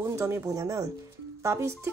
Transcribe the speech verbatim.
좋은 점이 뭐냐면 나비 스틱